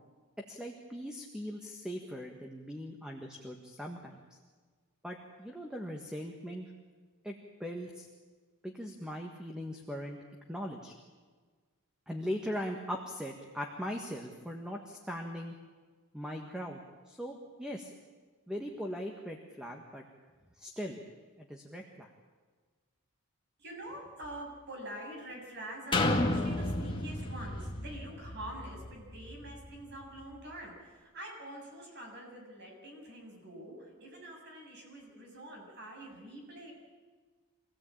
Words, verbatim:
It's like peace feels safer than being understood sometimes. But you know, the resentment it builds because my feelings weren't acknowledged. And later I'm upset at myself for not standing my ground. So, yes, very polite red flag, but still, it is a red flag. You know, uh, polite red flags are usually the sneakiest ones. They look harmless, but they mess things up long term. I also struggle with letting things go even after an issue is resolved. I replay